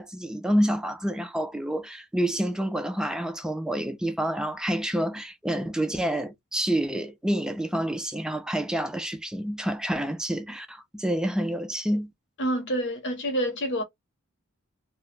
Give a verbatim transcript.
自己移动的小房子，然后比如旅行中国的话，然后从某一个地方然后开车嗯逐渐去另一个地方旅行，然后拍这样的视频传传上去，我觉得也很有趣。嗯，对，呃，这个这个